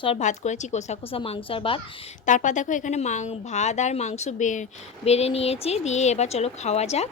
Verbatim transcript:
আর ভাত করেছি, কষা কষা মাংস আর ভাত। তারপর দেখো এখানে ভাত আর মাংস বেড়ে নিয়েছি, দিয়ে এবার চলো খাওয়া যাক।